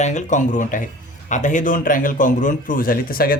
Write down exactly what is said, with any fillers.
Triangle congruent आहेत. आता हे दोन ट्रायंगल कॉन्ग्रुएंट प्रूव्ह झाले तर सगळ्यात